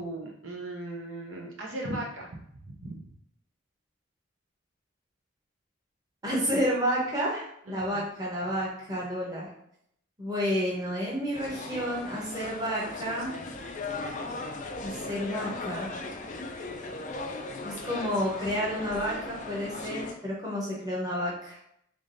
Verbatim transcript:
mm, hacer vaca. Hacer vaca, la vaca, la vaca, Lola. Bueno, en mi región, hacer vaca, hacer vaca. Es como crear una vaca, puede ser, pero ¿cómo se crea una vaca?